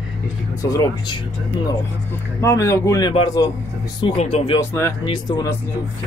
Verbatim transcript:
Co zrobić? No, mamy ogólnie bardzo suchą tą wiosnę, nic tu u nas